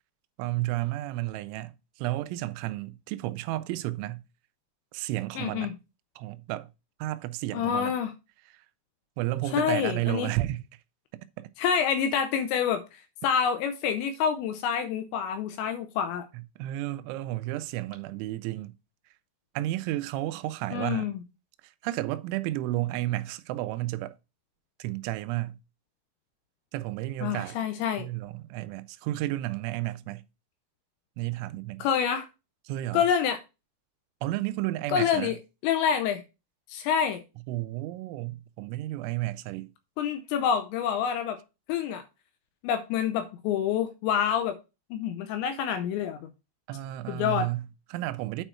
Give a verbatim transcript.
ความดราม่ามันอะไรเงี้ยแล้วที่สำคัญที่ผมชอบที่สุดนะเสียงขออืมอืมงมันอะของแบบภาพกับเสียงอ๋ของมันอะอเหมือนลำโพงใช่จะแตกอะในอันนี้ โรงเลย ใช่อันนี้ตาตึงใจแบบซาวเอฟเฟกต์ที่เข้าหูซ้ายหูขวาหูซ้ายหูขวาเออเออผมคิดว่าเสียงมันอะดีจริงอันนี้คือเขาเขาขายอืว่ามถ้าเกิดว่าได้ไปดูโรง IMAX เขาบอกว่ามันจะแบบถึงใจมากแต่ผมไม่ได้มีโออ่ากาสใช่ใช่ได้ไปลอง IMAX คุณเคยดูหนังใน IMAX ไหมนี่ถามนิดนึงเคยนะเคยเหรอก็เรื่องเนี้ยเอาเรื่องนี้คุณดูใน ก็ IMAX นะเรื่องนี้เรื่องแรกเลยใช่โอ้โหผมไม่ได้ดู IMAX อะดิคุณจะบอกจะบอกว่าเราแบบทึ่งอ่ะแบบเหมือนแบบโหว้าวแบบอื้อหือมันทำได้ขนาดนี้เลยเหรอ่ะแบบอ่าอ่าอ่าสุดยอด ขนาดผมไม่ได้